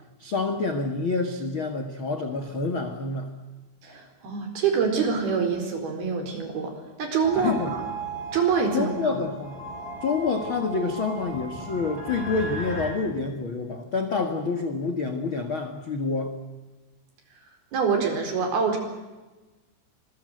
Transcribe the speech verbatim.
商店的营业时间呢调整的很晚很晚。哦，这个这个很有意思，我没有听过。那周末呢？周末也这周么样？末的话，周末它的这个商场也是最多营业到六点左右吧，但大部分都是五点、五点半居多。那我只能说澳洲